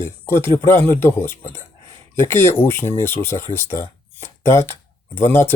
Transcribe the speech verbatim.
котрі прагнуть до Господа, які є учнями Ісуса Христа. Так, в дванадцять